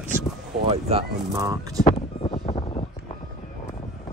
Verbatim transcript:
It's quite that unmarked.